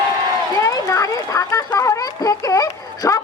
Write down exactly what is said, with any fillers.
যে নারী ঢাকা শহরে থেকে সব